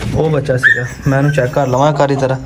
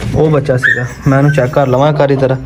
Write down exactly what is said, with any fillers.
ਉਹ ਬੱਚਾ ਸੀਗਾ, ਮੈਂ ਉਹਨੂੰ ਚੈੱਕ ਕਰ ਲਵਾਂ ਇੱਕ ਵਾਰੀ ਤੇਰਾ।